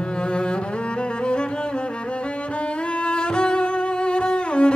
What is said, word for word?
(no speech)